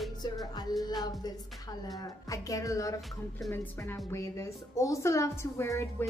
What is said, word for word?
I love this color. I get a lot of compliments when I wear this. Also love to wear it with